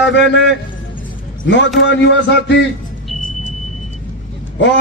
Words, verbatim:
ने नौजवान युवा साथी